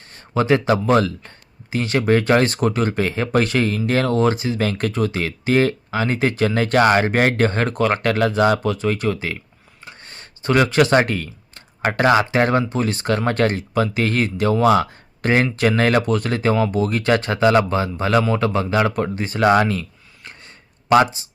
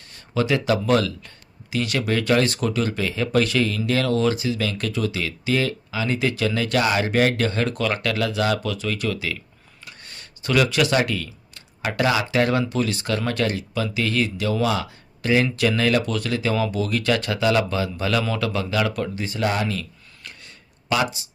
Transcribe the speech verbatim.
व ते तब्बल तीनशे बेचाळीस कोटी रुपये हे पैसे इंडियन ओव्हरसीज बँकेचे होते ते आणि ते चेन्नईच्या आर बी आय हेडक्वार्टरला जा पोचवायचे होते. सुरक्षेसाठी अठरा हत्यारबंद पोलीस कर्मचारी, पण तेही जेव्हा ट्रेन चेन्नईला पोहोचले तेव्हा बोगीच्या छताला भ भलं मोठं भगदाड दिसलं आणि पाच